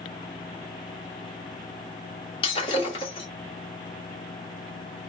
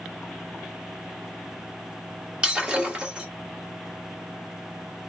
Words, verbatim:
(no speech)